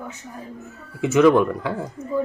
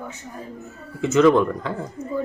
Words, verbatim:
একটু জোরে বলবেন। হ্যাঁ,